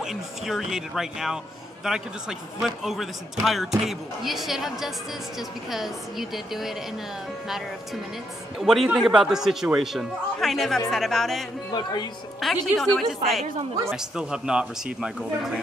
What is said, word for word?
infuriated right now that I could just like flip over this entire table. You should have justice just because you did do it in a matter of two minutes. What do you think about the situation? Kind of upset about it. Look, are you? I actually don't know what to say. I still have not received my golden clam.